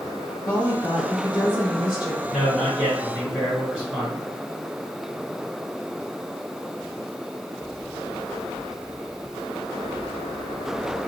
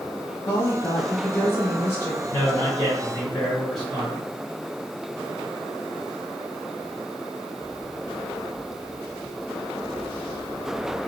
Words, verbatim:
Oh my God, he does in the history. No, not yet. I think Bear will respond.